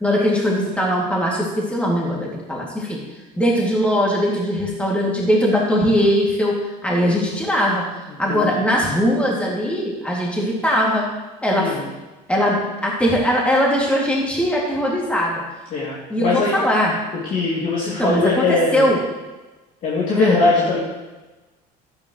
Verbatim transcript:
Na hora que a gente foi visitar lá o palácio, eu esqueci o nome agora daquele palácio, enfim, dentro de loja, dentro de restaurante, dentro da Torre Eiffel, aí a gente tirava. Agora, nas ruas ali, a gente evitava. Ela, ela, ela, ela deixou a gente aterrorizada. É, e eu vou aí, falar. O que você então, falou mas aconteceu. É, é muito verdade também.